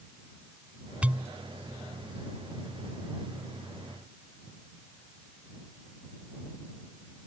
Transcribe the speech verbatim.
(no speech)